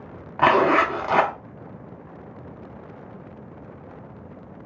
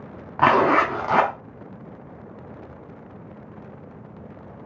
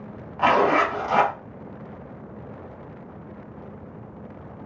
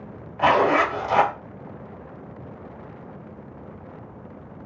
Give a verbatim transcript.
(no speech)